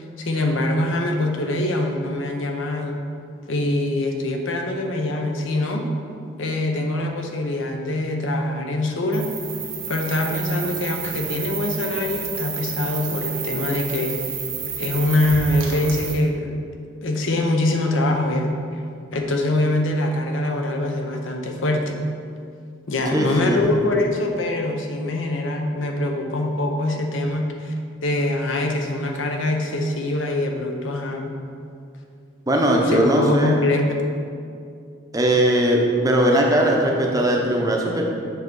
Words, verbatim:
Sin embargo, ajá, me postulé y aún no me han llamado. Y estoy esperando que me llamen. Si no, eh, tengo la posibilidad de trabajar en Sura, pero estaba pensando que aunque tiene buen salario, está pesado por el tema de que es una E P S que exige muchísimo trabajo, ¿eh? Entonces obviamente la carga laboral va a ser bastante fuerte. Ya sí, no me preocupo por eso, pero sí me genera, me preocupa un poco ese tema de ay, que sea una carga excesiva y de pronto a... Bueno, yo no sé. Eh, pero ven acá respecto a la del Tribunal Superior.